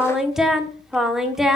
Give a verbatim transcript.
Falling down, falling down.